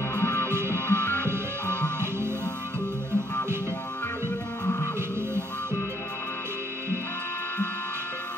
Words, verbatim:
(no speech)